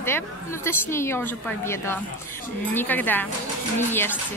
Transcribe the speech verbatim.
Ну, точнее, я уже пообедала. Никогда не ешьте